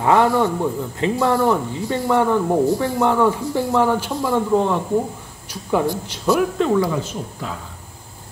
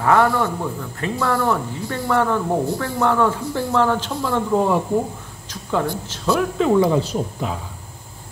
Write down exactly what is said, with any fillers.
만 원, 뭐 백만 원, 이백만 원, 뭐 오백만 원, 삼백만 원, 천만 원 들어와갖고 주가는 절대 올라갈 수 없다.